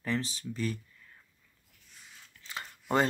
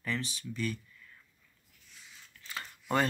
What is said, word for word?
Times B. अब